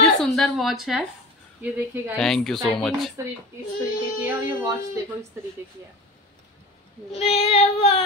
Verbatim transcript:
ये सुंदर वॉच है, ये देखिए guys. Thank you so much. इस तरीके की है और ये वॉच देखो इस तरीके की है।